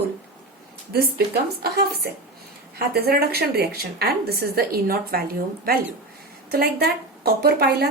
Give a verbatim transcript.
This becomes a half cell. हा त्याचा reduction reaction and this is the E naught value value. So like that copper पाहिला